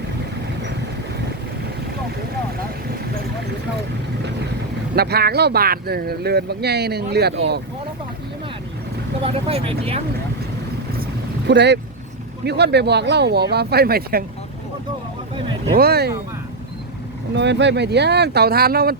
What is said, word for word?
หน้าผากเราบาดเลือดบางแง่หนึ่งเลือดออกผู้ใดมีคนไปบอกเล่าบอกว่าไฟไหม้เถียงโอ้ยนอนไฟไหม้เถียงเต่าทานเรามัน